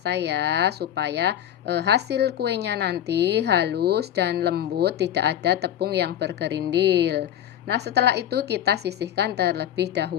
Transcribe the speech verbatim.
saya supaya e, hasil kuenya nanti halus dan lembut, tidak ada tepung yang bergerindil. Nah, setelah itu kita sisihkan terlebih dahulu.